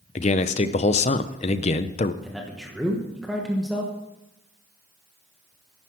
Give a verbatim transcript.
Again, I state the whole sum. And again, the... Can that be true? He cried to himself.